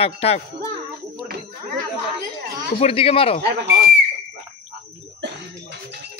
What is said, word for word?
থাক থাক উপর দিকে মারো